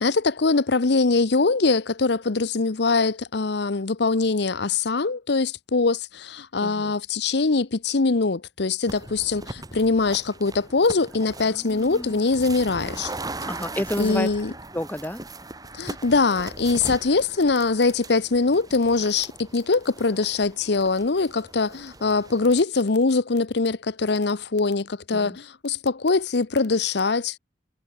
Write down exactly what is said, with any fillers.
Это такое направление йоги, которое подразумевает а, выполнение асан, то есть поз, Мгм. а, в течение пяти минут. То есть ты, допустим, принимаешь какую-то позу и на пять минут в ней замираешь. Ага, это называется И йога, да? да, и, соответственно, за эти пять минут ты можешь и не только продышать тело, но и как-то а, погрузиться в музыку, например, которая на фоне, как-то Мгм. успокоиться и продышать.